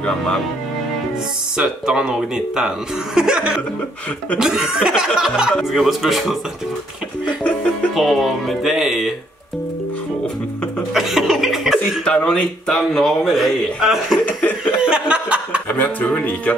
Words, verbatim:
Gammal. sytten och nitton. Nu ska jag bara spörsmål sen tillbaka. Ha med dig. Sittan och nitton, ha med dig. Ja, men jag tror lika.